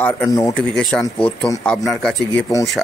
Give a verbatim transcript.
আর notification প্রথম আপনার কাছে গিয়ে পৌঁছায়।